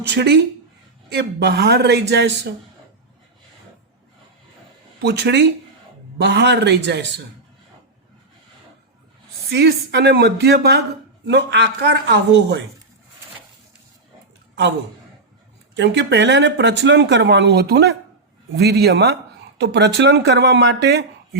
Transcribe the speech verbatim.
પૂંછડી એ બહાર રહી જાય છે, પૂંછડી બહાર રહી જાય છે. શીર્ષ અને મધ્ય ભાગનો આકાર આવો હોય, આવો, કેમ કે પહેલા એને પ્રચલન કરવાનું હતું ને વીર્યમાં, તો પ્રચલન કરવા માટે